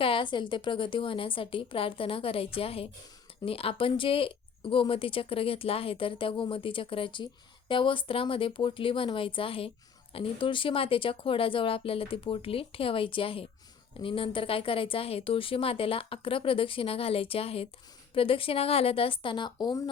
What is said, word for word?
काय असेल ते प्रगती होण्यासाठी प्रार्थना करायची आहे. आणि आपण जे गोमती चक्र घेतलं आहे तर त्या गोमती चक्राची त्या वस्त्रामध्ये पोटली बनवायचं आहे आणि तुळशी मातेच्या खोडाजवळ आपल्याला ती पोटली ठेवायची आहे. आणि नंतर काय करायचं आहे, तुळशी मातेला अकरा प्रदक्षिणा घालायच्या आहेत. प्रदक्षिणा घालत असताना ओम